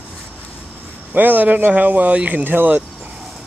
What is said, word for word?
Well, I don't know how well you can tell it